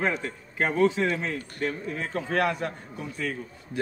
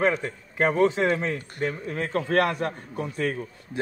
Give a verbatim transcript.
Espérate, que abuse de mí, de, de mi confianza contigo.